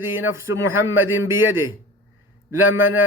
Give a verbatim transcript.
نفس محمد بيده لمن